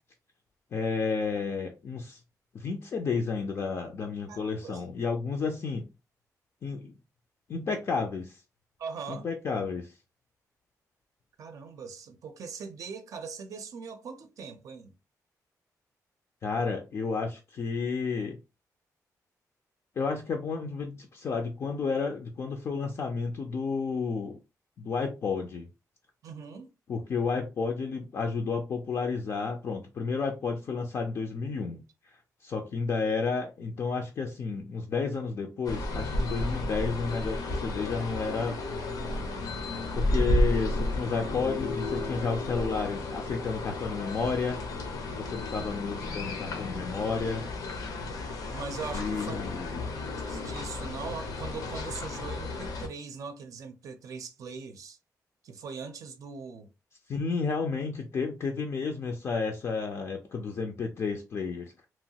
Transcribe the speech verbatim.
é, uns vinte C Ds ainda da, da minha coleção. E alguns, assim, im- impecáveis. Aham. Impecáveis. Carambas, porque C D, cara, C D sumiu há quanto tempo, hein? Cara, eu acho que eu acho que é bom ver, tipo, sei lá, de quando era, de quando foi o lançamento do, do iPod. Uhum. Porque o iPod ele ajudou a popularizar. Pronto, o primeiro iPod foi lançado em dois mil e um. Só que ainda era, então acho que assim, uns dez anos depois, acho que em dois mil e dez o negócio do C D já não era. Porque você tinha os iPods, você tinha já os celulares aceitando cartão de memória, você botava música no cartão de memória, Mas eu acho que foi e antes disso, não? Quando, quando surgiu o M P três, não? Aqueles M P três players, que foi antes do. sim, realmente teve, teve mesmo essa, essa época dos M P três players.